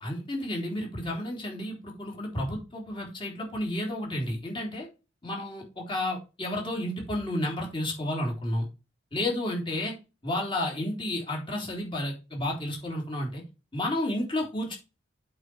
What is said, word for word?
అంతెందుకండి మీరిప్పుడు గమనించండి. ఇప్పుడు కొన్ని కొన్ని ప్రభుత్వపు వెబ్‌సైట్‌లో పోనీ ఏదో ఒకటండి. ఏంటంటే, మనం ఒక ఎవరిదో ఇంటి పన్ను నంబర్ తెలుసుకోవాలనుకున్నాం. లేదు అంటే వాళ్ళ ఇంటి అడ్రెస్ అది బ బా తెలుసుకోవాలనుకున్నాం అంటే, మనం ఇంట్లో కూర్చు